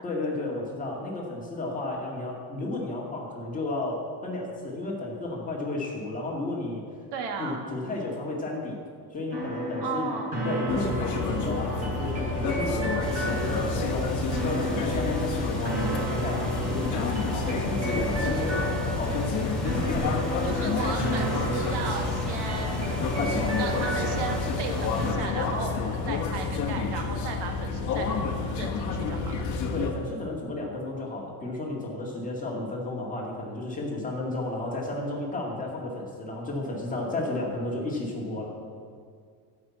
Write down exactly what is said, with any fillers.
对对对，我知道那个粉丝的话，要你要如果你要晃，可能就要分两次，因为粉丝很快就会熟，然后如果你对啊，煮煮太久，它会粘底，所以你可能粉丝哦，对一起回去的时候把粉丝就那你喜欢吃的是用鸡肉还是用喜欢的话，我讲是这个是好像是就是我粉丝要先让他们先备火一下，然后我们再开盖，然后再把粉丝再蒸进去就好了。对，粉丝可能煮个两分钟就好了。比如说你总的时间是要五分钟的话，你可能就是先煮三分钟，然后在三分钟一到，你再放个粉丝，然后最后粉丝上再煮两分钟就一起出锅了。